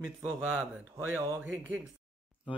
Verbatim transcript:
mit Vorabend. Har jag en kings